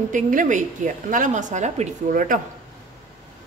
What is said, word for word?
മിനിറ്റെങ്കിലും വെയിറ്റ് ചെയ്യുക, എന്നാലേ മസാല പിടിക്കുകയുള്ളൂ കേട്ടോ.